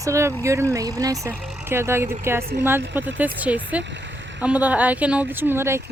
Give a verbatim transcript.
Sıra görünmüyor gibi. Neyse. Bir kere daha gidip gelsin. Bunlar bir patates şeysi. Ama daha erken olduğu için bunları ekmiyorum.